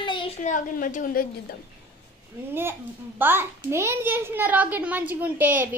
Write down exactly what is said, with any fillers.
చేసిన రాకెట్ మంచిగా ఉండదు చూద్దాం. నేను చేసిన రాకెట్ మంచిగా ఉంటే